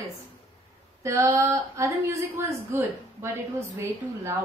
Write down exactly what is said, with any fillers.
The other music was good, but it was way too loud.